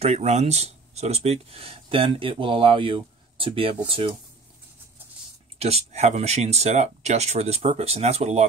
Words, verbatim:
straight runs, so to speak, then it will allow you to be able to just have a machine set up just for this purpose. And that's what a lot